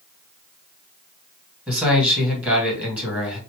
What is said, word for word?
Besides, she had got it into her